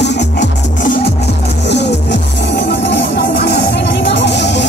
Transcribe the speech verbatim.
(no speech)